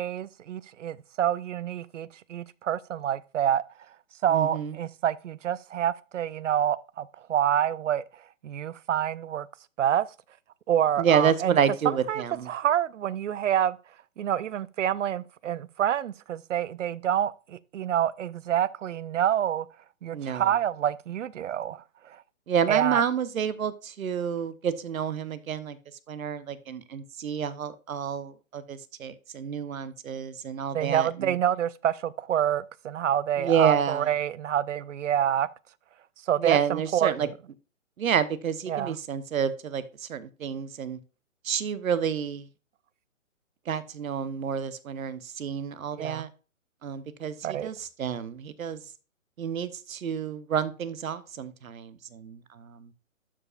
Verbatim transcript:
Each it's so unique, each each person like that. So Mm-hmm. it's like you just have to, you know, apply what you find works best. Or Yeah, um, that's and what I because do with sometimes it's him. hard when you have, you know, even family and, and friends because they they don't, y- you know, exactly know your No. child like you do. Yeah, my And mom was able to get to know him again like this winter, like and and see all all of his ticks and nuances and all they know that. they And know their special quirks and how they yeah. operate and how they react. So Yeah, that's and there's certain like important. yeah, because he can be Yeah. sensitive to like certain things and she really got to know him more this winter and seen all Yeah. that. Um, because he Right. does STEM. He does he needs to run things off sometimes and um